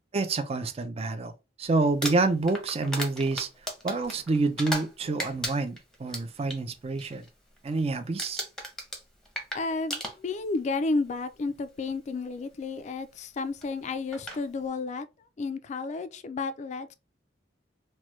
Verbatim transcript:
It's a constant battle. So, beyond books and movies, what else do you do to unwind or find inspiration? Any hobbies? I've been getting back into painting lately. It's something I used to do a lot in college, but let